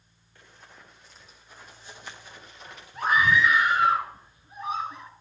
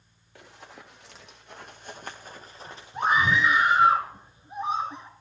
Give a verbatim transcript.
(no speech)